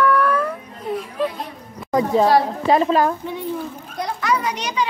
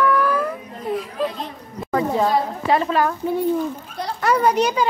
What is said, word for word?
ਚੱਲ ਫਲਾ